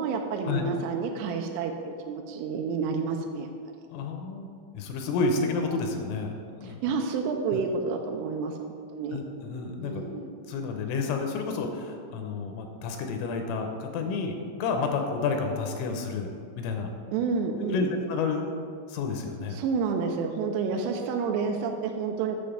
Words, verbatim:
もやっぱりはい。皆さんに返したいっていう気持ちになりますね、やっぱり。ああ、え、それすごい素敵なことですよね。いや、すごくいいことだと思います、ほんとに。ううん、うなんか、ん。そういうので連鎖で、それこそ、あの、ま、助けていただいた方にが、またこう誰かの助けをするみたいな、うんう連鎖にん。繋がるそうですよね。そうなんですよ。ほんとに優しさの連鎖ってほんとに